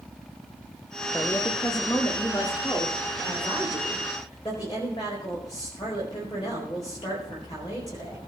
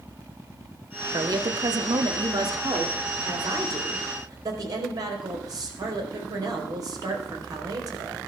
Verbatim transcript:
Only at the present moment you must hope, as I do, that the enigmatical Scarlet Pimpernel will start for Calais today.